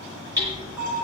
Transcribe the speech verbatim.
(no speech)